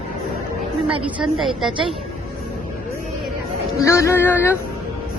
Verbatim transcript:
me माथि छ नि त यता चाहिँ लु लु लु लु